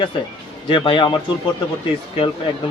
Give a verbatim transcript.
ঠিক আছে যে ভাই আমার চুল পড়তে পড়তে স্ক্যাল্প একদম